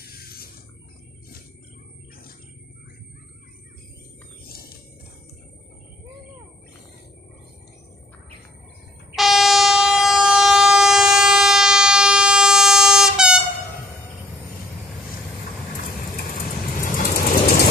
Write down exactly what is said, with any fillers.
(no speech)